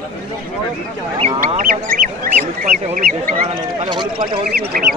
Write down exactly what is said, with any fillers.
হলুদ পাল্টে হলুদ দেড়শো টাকা নেবে, তাহলে হলুদ পাল্টে হলুদ